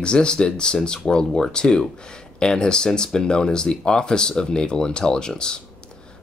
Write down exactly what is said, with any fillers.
existed since World War Two and has since been known as the Office of Naval Intelligence.